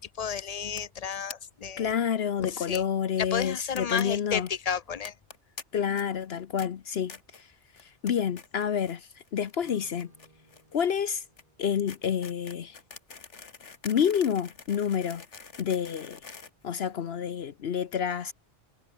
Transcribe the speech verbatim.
tipo de letras, de... Claro, de Sí, la podés colores, hacer más dependiendo. estética, poner. Claro, tal cual, sí. Bien, a ver, después dice, ¿cuál es el eh, mínimo número de, o sea, como de letras?